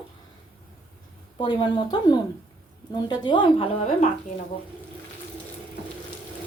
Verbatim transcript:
পরিমাণ মতো নুন নুনটা দিয়েও আমি ভালোভাবে মাখিয়ে নেব।